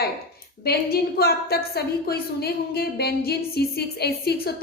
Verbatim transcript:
Benzene को आप तक सभी कोई सुने होंगे। Benzene C six H six होता है।